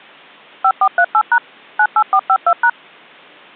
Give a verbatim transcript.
(no speech)